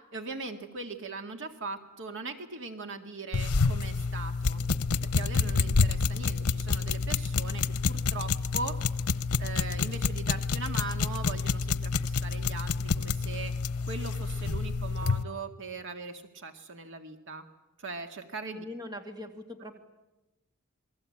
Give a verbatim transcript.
e ovviamente quelli che l'hanno già fatto non è che ti vengono a dire com'è stato, perché a loro non interessa niente. Ci sono delle persone che purtroppo eh, invece di darti una mano vogliono sempre affossare gli altri, come se quello fosse l'unico modo per avere successo nella vita, cioè cercare di... Quindi non avevi avuto proprio